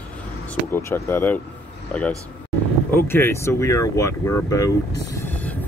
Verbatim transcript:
So we'll go check that out. Bye guys. Okay, so we are what? We're about